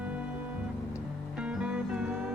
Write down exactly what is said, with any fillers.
(no speech)